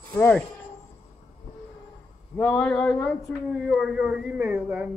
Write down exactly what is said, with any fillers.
Right. Now I, I went through your, your email and